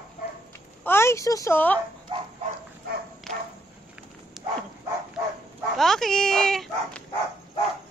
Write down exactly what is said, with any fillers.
Ay, suso. Lucky.